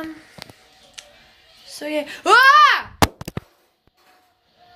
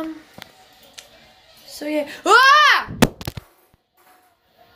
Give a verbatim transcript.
So yeah. Ah!